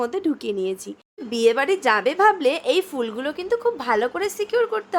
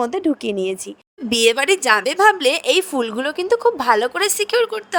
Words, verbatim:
মধ্যে ঢুকিয়ে নিয়েছি। বিয়ে বাড়ি যাবে ভাবলে এই ফুলগুলো কিন্তু খুব ভালো করে সিকিউর করতে